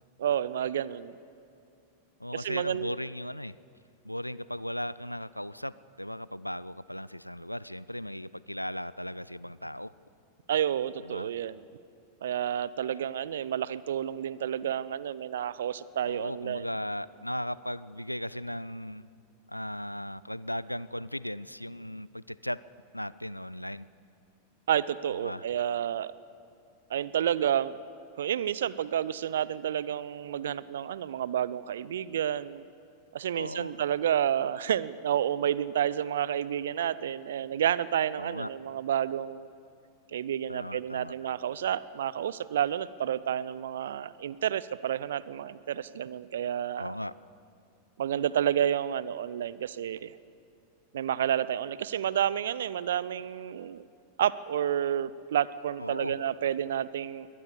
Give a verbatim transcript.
Oo, yung mga gano'n. Kasi magan Ay, oo, totoo 'yan. Kaya talagang ano, eh, malaking tulong din talaga ang ano, may nakakausap tayo online. Ay, totoo. Kaya ayun talaga, kung yun minsan pagka gusto natin talagang maghanap ng ano, mga bagong kaibigan, kasi minsan talaga nauumay din tayo sa mga kaibigan natin, eh, naghahanap tayo ng ano, ng mga bagong kaibigan na puwede nating makakausa makakausap lalo na't pareho tayo ng mga interes, kapareho nating mga interes, gano'n. Kaya maganda talaga yung ano, online kasi may makilala tayong online. Kasi madaming ano, eh, madaming app or platform talaga na puwede nating